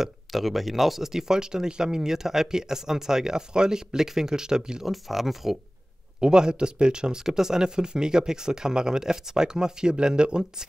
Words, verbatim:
Darüber hinaus ist die vollständig laminierte I P S-Anzeige erfreulich, blickwinkelstabil und farbenfroh. Oberhalb des Bildschirms gibt es eine fünf Megapixel Kamera mit f zwei Komma vier Blende und